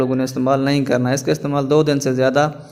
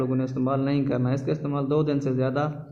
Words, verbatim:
लोगों ने इस्तेमाल नहीं करना है। इसका इस्तेमाल दो दिन से ज़्यादा